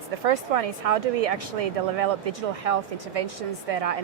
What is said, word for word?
The first one is how do we actually develop digital health interventions that are